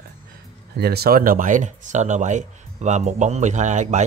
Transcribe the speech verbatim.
như là sáu N bảy này, sáu N bảy và một bóng mười hai A X bảy.